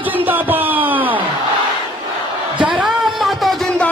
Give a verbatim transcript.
जिंदाबाद।